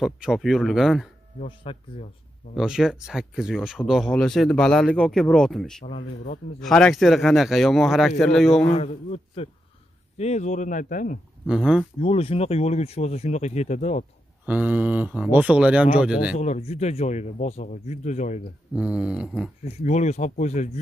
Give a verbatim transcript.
chopib yurilgan. Yosh sakkiz yosh. Yoshi sakkiz yosh. Xudo xolasa endi balandligi aka bir otmish. Balandligi bir otmish. Xarakteri qanaqa? Yomon xarakterlar yo'qmi? O'tdi. Eng zo'rini aytaymi? Aha. Yo'li shunaqa yo'liga tushib olsa shunaqa ketadi ot. Ha, ha. Bosiqlari ham joyida. Bosiqlari juda joyida, bosig'i juda joyida. Mhm. Yo'liga solib qo'ysa